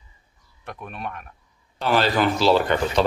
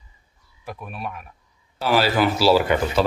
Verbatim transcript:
تكونوا معنا. السلام عليكم ورحمة الله وبركاته.